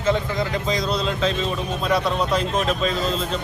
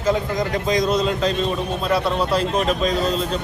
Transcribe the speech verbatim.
collector గారు డెబ్బై ఐదు రోజులని టైం ఇవ్వడము, మరి ఆ తర్వాత ఇంకో డెబ్బై ఐదు రోజులు